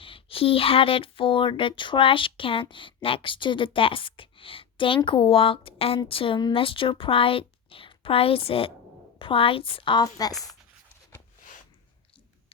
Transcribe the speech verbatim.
He headed for the trash can next to the desk. Dink walked into Mister Price's office.